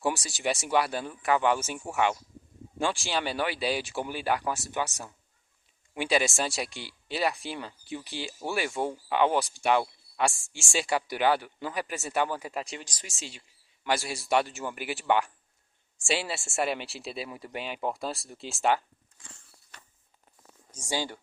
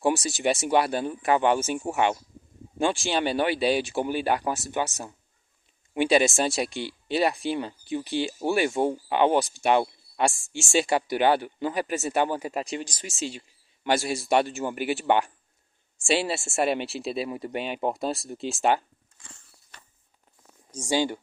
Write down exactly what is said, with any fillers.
como se estivessem guardando cavalos em curral. Não tinha a menor ideia de como lidar com a situação. O interessante é que ele afirma que o que o levou ao hospital e ser capturado não representava uma tentativa de suicídio, mas o resultado de uma briga de bar. Sem necessariamente entender muito bem a importância do que está dizendo,